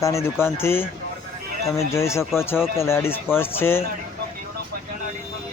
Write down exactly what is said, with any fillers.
કાકાની દુકાનથી તમે જોઈ શકો છો કે લેડીઝ પર્સ છે,